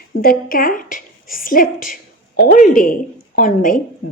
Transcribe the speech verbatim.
The cat slept all day on my bed.